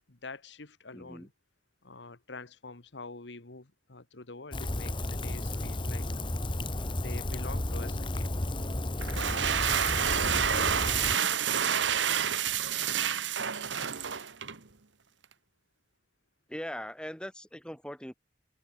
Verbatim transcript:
That shift Mhm. alone uh, transforms how we move uh, through the world. It makes the days feel like they belong to us again. Yeah, and that's a comforting.